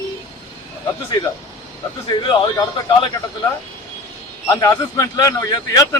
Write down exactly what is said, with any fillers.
ரத்து செய்தார். ரத்து செய்து அதுக்கு அடுத்த காலகட்டத்தில் அந்த அசஸ்மெண்ட்ல நம்ம ஏத்த